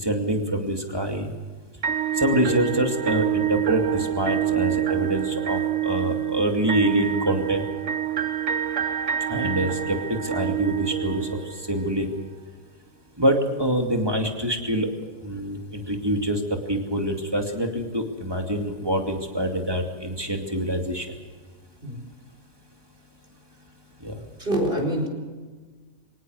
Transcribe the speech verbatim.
descending from the sky. Some researchers uh, interpret these mites as evidence of uh, early alien contact, and uh, skeptics argue these stories of symbolic, but uh, the mystery still mm, intrigues the people. It's fascinating to imagine what inspired that ancient civilization. Yeah. True. I mean,